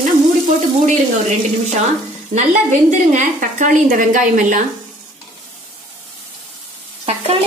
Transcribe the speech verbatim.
மூடி போட்டு மூடிடுங்க ஒரு ரெண்டு நிமிஷம். நல்லா வெந்துருங்க தக்காளி இந்த வெங்காயம் எல்லாம். தக்காளி